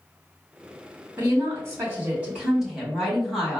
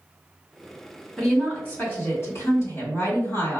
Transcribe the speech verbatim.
But he had not expected it to come to him riding high